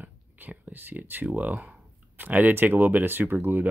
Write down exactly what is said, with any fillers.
Can't really see it too well. I did take a little bit of super glue though.